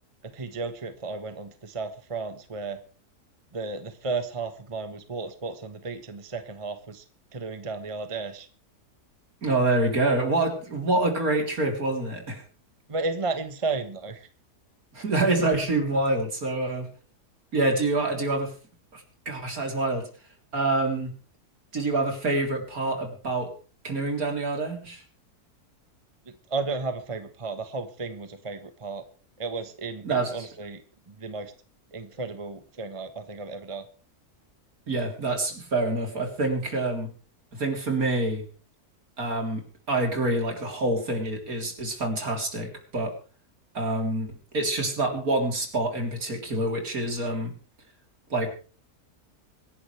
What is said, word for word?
a P G L trip that I went on to the south of France, where the the first half of mine was water sports on the beach, and the second half was canoeing down the Ardèche. Oh, there we go. What what a great trip, wasn't it? But isn't that insane, though? That is actually wild. So, uh, yeah, do you do you have a? Gosh, that is wild. Um, did you have a favourite part about canoeing down the Ardèche? I don't have a favourite part. The whole thing was a favourite part. It was in That's... honestly the most incredible thing I, I think I've ever done. Yeah, that's fair enough. I think um, I think for me, um, I agree. Like the whole thing is is fantastic, but um, it's just that one spot in particular, which is um, like